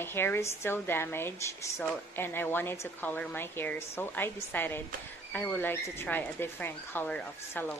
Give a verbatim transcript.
My hair is still damaged, so and I wanted to color my hair, so I decided I would like to try a different color of cello.